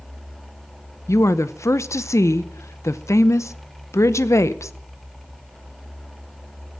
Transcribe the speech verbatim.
You are the first to see the famous Bridge of Apes.